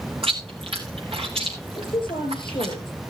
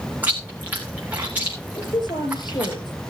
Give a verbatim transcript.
This is on short.